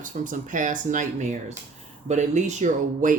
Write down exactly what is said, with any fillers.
from some past nightmares, but at least you're awake